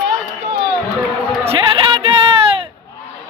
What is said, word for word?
ছেড়ে দে।